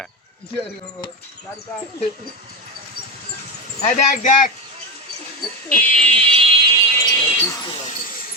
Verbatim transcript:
দেখ দেখ